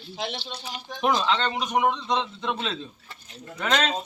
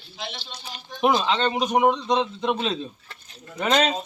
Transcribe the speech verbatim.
ଶୁଣୁ ଆଗ ମୁଣ୍ଡ ଶୁଣ ଥର ଦି ଥର ବୁଲେଇ ଦିଅ।